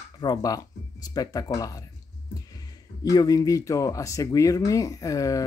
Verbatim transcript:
roba spettacolare. Io vi invito a seguirmi, eh,